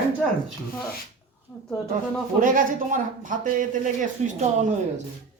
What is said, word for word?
জানছো তো তখন পড়ে গেছে তোমার হাতে এতে লেগে সুইচটা অন হয়ে গেছে।